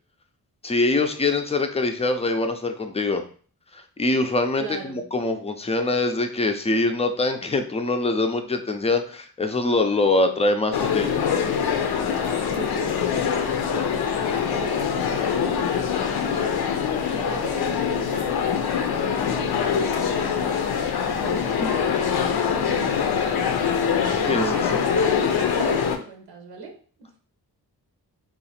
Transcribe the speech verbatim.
Si ellos quieren ser acariciados, ahí van a estar contigo. Y usualmente Claro. como, como funciona es de que si ellos notan que tú no les das mucha atención, eso lo, lo atrae más a ti. Sí, sí, sí. Me cuentas, ¿vale?